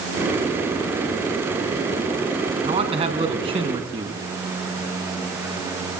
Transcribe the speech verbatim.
I want to have a little chin with you.